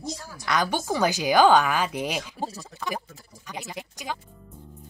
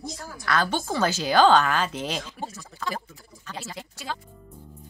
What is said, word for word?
아, 묵국 맛이에요? 아, 네.